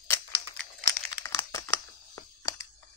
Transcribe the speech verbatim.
(no speech)